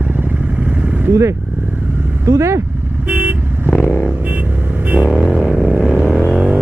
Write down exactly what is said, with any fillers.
तू दे तू दे